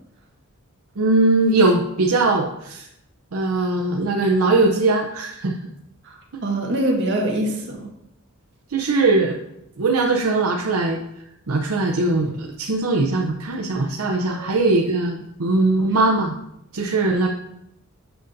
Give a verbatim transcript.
嗯，有比较，呃，那个《老友记》啊，呃，那个比较有意思哦。就是无聊的时候拿出来，拿出来就呃轻松一下嘛，看一下嘛，笑一下。还有一个，嗯，妈妈，就是那。